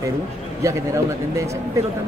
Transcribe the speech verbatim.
Perú ya ha generado una tendencia, pero también